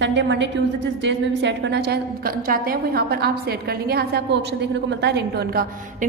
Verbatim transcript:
Sunday Monday Tuesday जिस days में भी सेट करना चाहते हैं वो यहाँ पर आप सेट कर लेंगे। यहाँ से आपको ऑप्शन देखने को मिलता है रिंगटोन का।